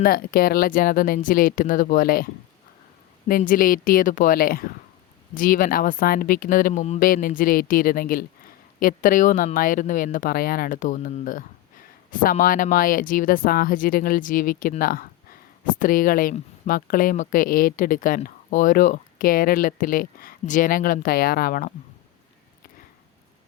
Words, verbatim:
ഇന്ന് കേരള ജനത നെഞ്ചിലേറ്റുന്നത് പോലെ നെഞ്ചിലേറ്റിയതുപോലെ ജീവൻ അവസാനിപ്പിക്കുന്നതിന് മുമ്പേ നെഞ്ചിലേറ്റിയിരുന്നെങ്കിൽ എത്രയോ നന്നായിരുന്നു എന്ന് പറയാനാണ് തോന്നുന്നത്. സമാനമായ ജീവിത സാഹചര്യങ്ങളിൽ ജീവിക്കുന്ന സ്ത്രീകളെയും മക്കളെയും ഒക്കെ ഏറ്റെടുക്കാൻ ഓരോ കേരളത്തിലെ ജനങ്ങളും തയ്യാറാവണം.